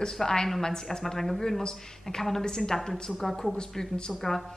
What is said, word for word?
ist für einen und man sich erstmal dran gewöhnen muss, dann kann man noch ein bisschen Dattelzucker, Kokosblütenzucker